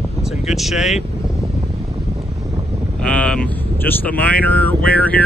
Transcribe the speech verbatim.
It's in good shape. Um, just the minor wear here